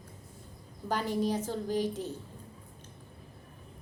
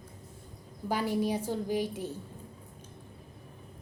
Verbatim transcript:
বানিয়ে নিয়ে চলবে এইটাই।